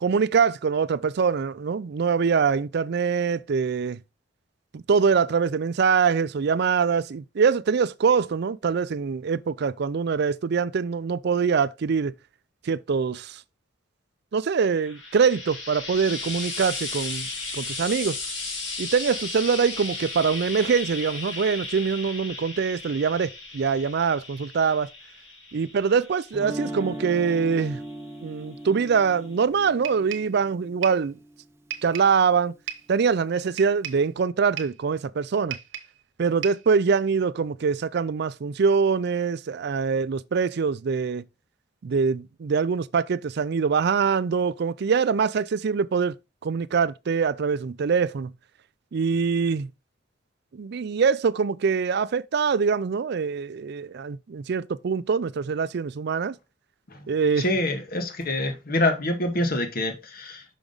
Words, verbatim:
comunicarse con otra persona, ¿no? No había internet, eh, todo era a través de mensajes o llamadas, y, y eso tenía su costo, ¿no? Tal vez en época cuando uno era estudiante no, no podía adquirir ciertos, no sé, créditos para poder comunicarse con, con tus amigos. Y tenías tu celular ahí como que para una emergencia, digamos, ¿no? Bueno, che, mira, no, no me contesta, le llamaré. Ya llamabas, consultabas. Y, pero después, así es como que mm, tu vida normal, ¿no? Iban, igual, charlaban, tenías la necesidad de encontrarte con esa persona. Pero después ya han ido como que sacando más funciones, eh, los precios de, de, de algunos paquetes han ido bajando, como que ya era más accesible poder comunicarte a través de un teléfono. Y, y eso como que ha afectado, digamos, ¿no? Eh, eh, en cierto punto nuestras relaciones humanas. Eh, Sí, es que, mira, yo, yo pienso de que